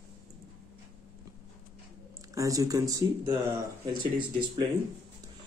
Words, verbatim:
As you can see, the L C D is displaying